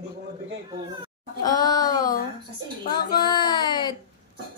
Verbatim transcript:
Hindi ko mabigay kung ano. Oh, bakit?